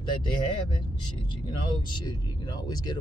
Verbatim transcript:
that they have it. Shit, you can always, shit, you can always get a